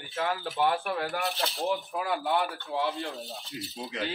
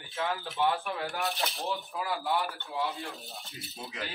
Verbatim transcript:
निशान लिबास होवेगा तो बहुत सोहना ला ते चुआ भी होवेगा। ठीक हो गया।